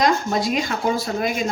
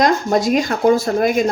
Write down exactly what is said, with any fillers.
ಮಜ್ಜಿಗೆ ಹಾಕೊಳ್ಳೋ ಸಲುವಾಗಿ